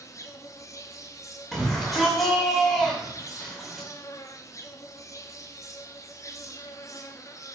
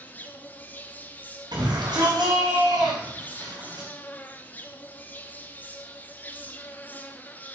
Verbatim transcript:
(no speech)